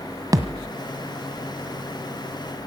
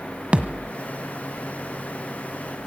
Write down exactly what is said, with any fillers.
(no speech)